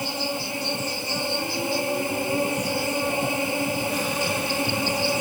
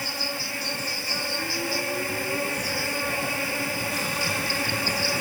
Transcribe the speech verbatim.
(no speech)